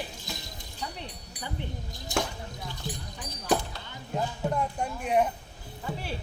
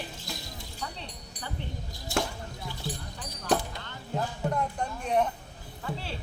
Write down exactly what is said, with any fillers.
தம்பி தம்பி எப்படா தம்பி தம்பி